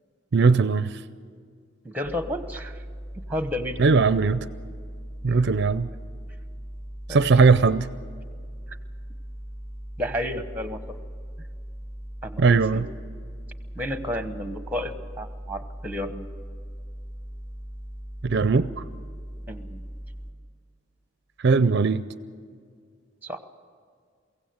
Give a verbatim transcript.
نيوتن اه. بجد والله. هبدأ بيه. ايوه يا عم نيوتن. نيوتن يا عم، ما سابش حاجه لحد. ده حقيقة في المسرح. أما ايوه. ماشي. مين القائد القائد بتاع معركة اليرموك؟ اليرموك. مم. خالد بن الوليد. صح.